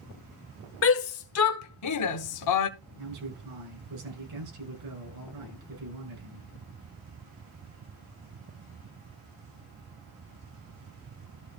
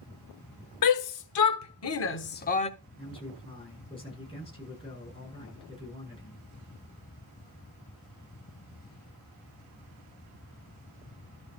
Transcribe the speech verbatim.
Mister Penis, I... Ham's reply was that he guessed he would go all right if he wanted him.